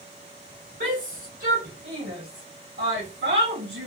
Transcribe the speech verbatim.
Mister Penis, I found you.